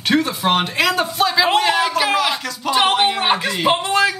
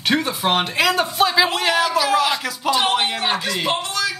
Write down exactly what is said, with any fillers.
to the front, and the flip, and oh we have the God. Raucous Pummeling Double Energy. Raucous Pummeling?